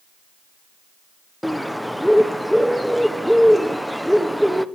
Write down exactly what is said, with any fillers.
(no speech)